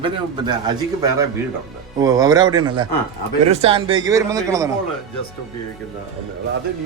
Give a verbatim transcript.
പിന്നെ പിന്നെ അജിക്ക് വേറെ വീടുണ്ട്. ഓ അവരവിടെയാണല്ലേ? ഒരു സ്റ്റാൻഡ് ബൈക്ക് വരുമ്പോൾ നിൽക്കണതാണ് ജസ്റ്റ് ഉപയോഗിക്കുന്ന അത്